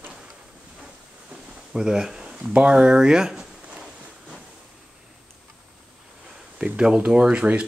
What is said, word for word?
with a bar area. Big double doors, raised